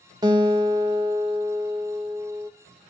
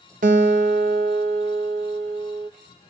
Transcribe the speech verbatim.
(no speech)